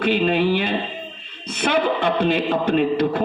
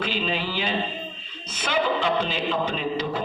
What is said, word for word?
नहीं है, सब अपने अपने दुखों